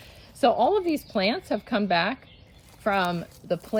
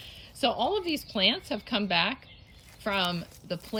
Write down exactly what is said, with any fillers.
So all of these plants have come back from the plant